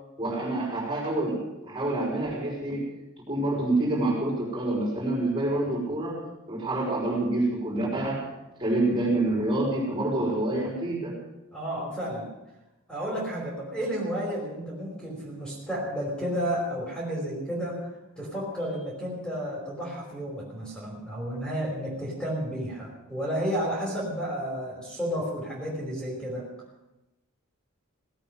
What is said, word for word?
وانا هحاول هحاول اعملها بحيث ايه تكون برضو مفيده مع كره القدم. بس انا بالنسبه لي برضو الكوره بتحرك عضلات الجسم كلها، تخليك دايما رياضي، فبرضو هوايه مفيده. اه اه فعلا. اقول لك حاجة، طب ايه الهواية اللي انت ممكن في المستقبل كده او حاجة زي كده تفكر انك انت تضحي في يومك مثلا، او انها انك تهتم بيها، ولا هي على حسب بقى الصدف والحاجات اللي زي كده؟